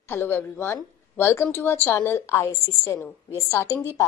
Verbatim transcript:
Hello everyone, welcome to our channel I S C Steno. We are starting the